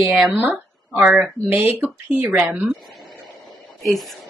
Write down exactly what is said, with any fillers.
M or Meg P R A M is